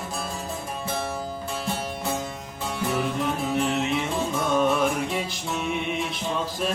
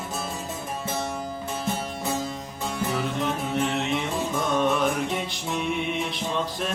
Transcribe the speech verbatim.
Gördün mü yıllar geçmiş bak sen